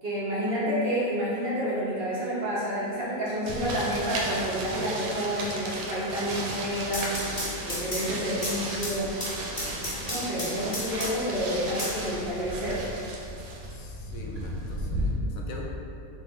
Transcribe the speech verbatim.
Que imagínate que imagínate, bueno, en mi cabeza me pasa de que esa aplicación sirva también para que los migratorios en nuestro país también tengan eh, ese servicio. No sé, es un video que debería ser. Sí, claro. Entonces, Santiago.